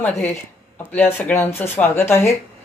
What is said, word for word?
मध्ये आपल्या सगळ्यांचं स्वागत आहे.